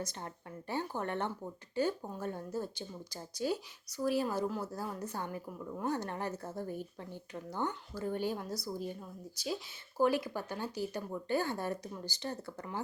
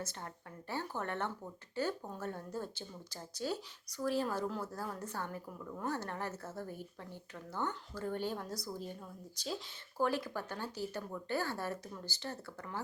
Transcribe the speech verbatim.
Start பண்ணிட்டேன். கோலம்லாம் போட்டுட்டு பொங்கல் வந்து வச்சு முடிச்சாச்சு. சூரியன் வரும்போது தான் வந்து சாமி கும்பிடுவோம், அதனால் அதுக்காக வெயிட் பண்ணிகிட்டு இருந்தோம். ஒரு வேளையே வந்து சூரியனும் வந்துச்சு. கோழிக்கு பார்த்தோன்னா தீர்த்தம் போட்டு அதை அறுத்து முடிச்சுட்டு அதுக்கப்புறமா